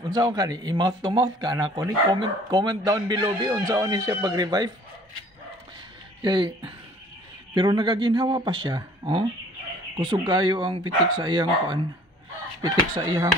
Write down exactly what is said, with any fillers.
Unsa on kani i-mouth to mouth ka na ko ni comment comment down below bi unsa on ni siya pag-revive. Kay pero nagaginhawa pa siya, oh. Kusog kayo ang pitik sa iyang kuan. Pitik sa iyang